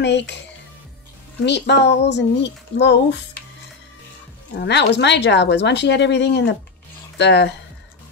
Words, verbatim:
make meatballs and meatloaf. And that was my job, was once you had everything in the, the